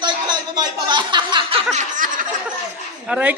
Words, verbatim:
Aray ko.